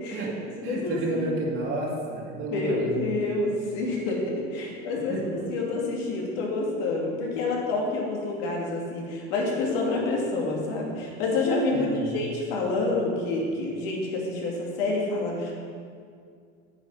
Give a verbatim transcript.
Você fica meio que: "Nossa, não Meu morri". Deus, sim. Mas mesmo assim eu tô assistindo, tô gostando, porque ela toca em alguns lugares, assim, vai de pessoa pra pessoa, sabe. Mas eu já vi muita Uhum. gente falando que que gente que assistiu essa série fala